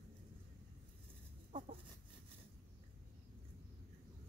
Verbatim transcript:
Oh.